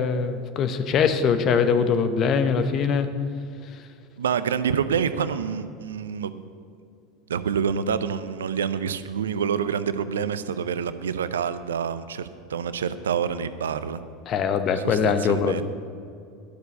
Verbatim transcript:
Cosa è successo? Cioè, avete avuto problemi alla fine? Ma grandi problemi qua non, non- da quello che ho notato non, non li hanno visto. L'unico loro grande problema è stato avere la birra calda a un cer- a una certa ora nei bar, Eh, vabbè, quello è anche un sostanzialmente. pro-